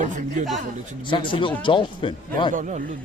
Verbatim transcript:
It's a beautiful. It's a beautiful. That's a little dolphin, yeah, right? No, no,